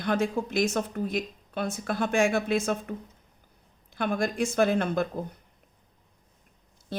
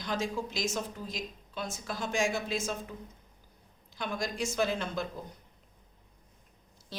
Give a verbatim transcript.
यहाँ देखो place of to, ये कौन से कहाँ पे आएगा प्लेस ऑफ टू। हम अगर इस वाले नंबर को